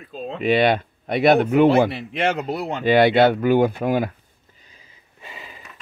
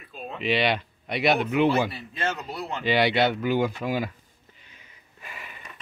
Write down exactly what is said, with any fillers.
Cool one. Yeah, I got oh, the blue one. Yeah, the blue one. Yeah, I got yeah. the blue one. So I'm gonna